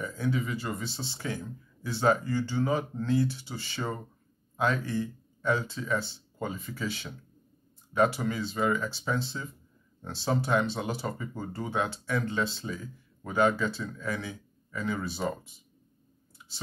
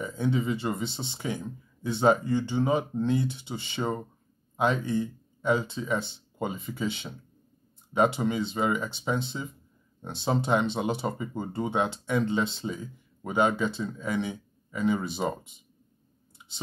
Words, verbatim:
individual visa scheme is that you do not need to show I E L T S qualification. That to me is very expensive, and sometimes a lot of people do that endlessly without getting any, any results.